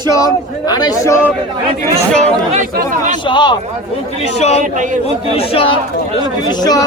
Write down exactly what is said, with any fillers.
আড়াইশো উনত্রিশশো উনত্রিশশো উনত্রিশশো উনত্রিশশো উনত্রিশশো